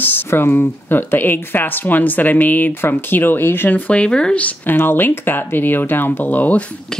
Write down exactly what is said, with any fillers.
from the, the egg fast ones that I made from Keto Asian Flavors. And I'll link that video down below if, in